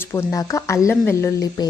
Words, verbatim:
పొందాక అల్లం వెల్లుల్లి పేస్ట్